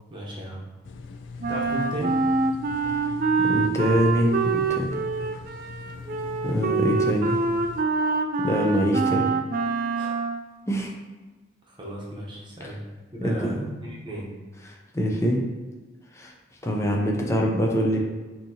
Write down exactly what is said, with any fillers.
ماشي يا عم. تعرف تاني؟ والتاني والتاني آه، ايه تاني؟ لا معيش تاني. خلاص ماشي، سلام كده. انت اتنين اتنين. اتنين اتنين. طب يا عم انت تعرف بقى تقول لي